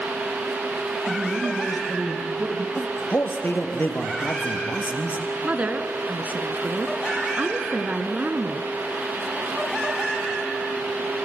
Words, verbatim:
And animals, of course they don't live on buds and blossoms. Mother, I said afterward, I'm afraid I'm an animal.